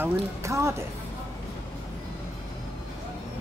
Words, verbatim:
in Cardiff.